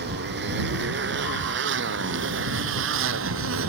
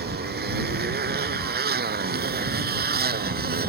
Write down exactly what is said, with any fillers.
(no speech)